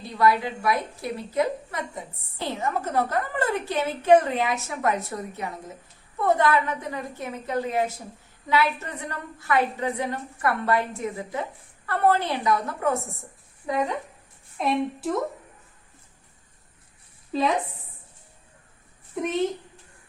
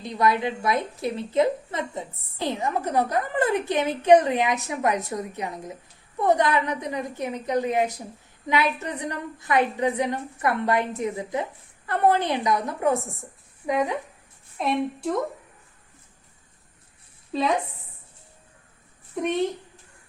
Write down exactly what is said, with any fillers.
divided by chemical methods. നമുക്ക് നോക്കാം നമ്മൾ ഒരു കെമിക്കൽ റിയാക്ഷൻ പരിശോധിക്കുകയാണെങ്കിൽ ഇപ്പോൾ ഉദാഹരണത്തിന് ഒരു കെമിക്കൽ റിയാക്ഷൻ നൈട്രജനും ഹൈഡ്രജനും കമ്പൈൻ ചെയ്തിട്ട് അമോണിയ ഉണ്ടാവുന്ന പ്രോസസ്സ് അതായത് എൻ ടു പ്ലസ് ത്രീ